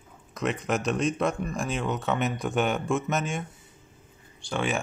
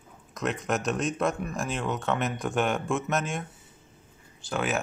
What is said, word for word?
click the delete button and you will come into the boot menu. So yeah,